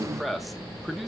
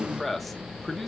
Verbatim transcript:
Press produced